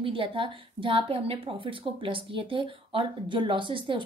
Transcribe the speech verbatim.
भी दिया था जहाँ पे हमने प्रॉफिट्स को प्लस किए थे और जो लॉसेस थे